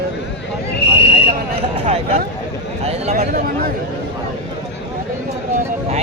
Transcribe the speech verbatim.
ఐదు